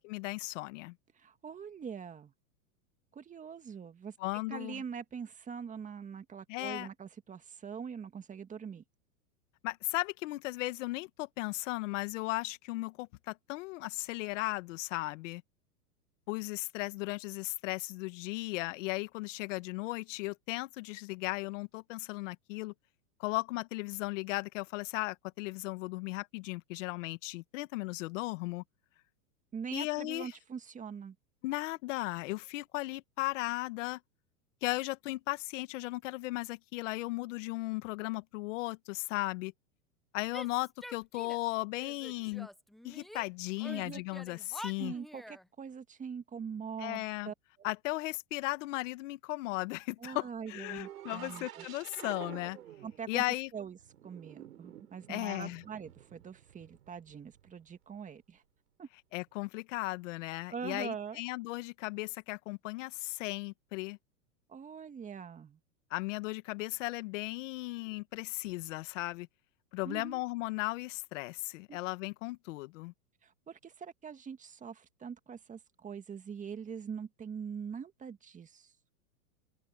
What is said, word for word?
que me dá insônia. Olha, curioso, você fica ali, Quando né, pensando na naquela coisa, É. naquela situação e não consegue dormir. Ma sabe que muitas vezes eu nem tô pensando, mas eu acho que o meu corpo tá tão acelerado, sabe, os estresse durante os estresses do dia, e aí quando chega de noite eu tento desligar, eu não tô pensando naquilo, coloco uma televisão ligada que aí eu falo assim: "Ah, com a televisão eu vou dormir rapidinho", porque geralmente em trinta minutos eu durmo. Nem a E televisão aí te funciona. Nada, eu fico ali parada, que aí eu já tô impaciente, eu já não quero ver mais aquilo, aí eu mudo de um programa para o outro, sabe. Aí eu noto que eu tô bem irritadinha, digamos assim. Sim, qualquer coisa te incomoda. É, até o respirar do marido me incomoda, então, Ai, pra você ter noção, né. Ontem E aí aconteceu isso comigo, mas não era do É. marido, foi do filho, tadinho, explodi com ele. É complicado, né. E aí Aham. tem a dor de cabeça que acompanha sempre. Olha. A minha dor de cabeça ela é bem precisa, sabe. Problema Hum. hormonal e estresse, ela vem com tudo. Por que será que a gente sofre tanto com essas coisas e eles não têm nada disso?